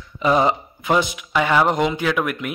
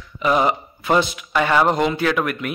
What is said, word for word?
Uh, first, I have a home theater with me.